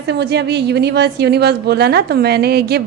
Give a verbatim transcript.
से मुझे अभी यूनिवर्स यूनिवर्स बोला ना, तो मैंने ये